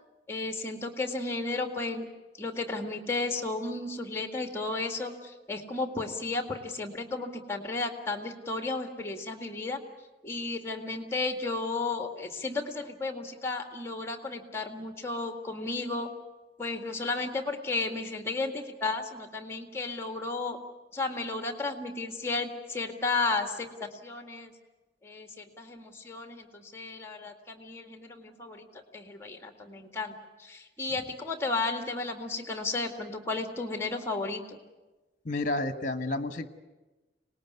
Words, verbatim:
Eh, siento que ese género, pues, lo que transmite son sus letras y todo eso, es como poesía, porque siempre como que están redactando historias o experiencias vividas. Y realmente yo eh, siento que ese tipo de música logra conectar mucho conmigo, pues no solamente porque me siento identificada, sino también que logro, o sea, me logra transmitir cier- ciertas sensaciones, eh, ciertas emociones. Entonces, la verdad que a mí el género mío favorito es el vallenato, me encanta. ¿Y a ti cómo te va el tema de la música? No sé, de pronto, ¿cuál es tu género favorito? Mira, este, a mí la música